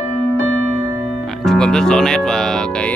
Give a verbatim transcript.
à, trung tâm rất rõ nét và cái